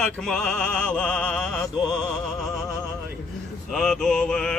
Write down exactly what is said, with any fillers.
Как молодой, задолы.